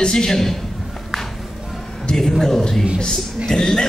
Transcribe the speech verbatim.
decision, difficulties, dilemmas.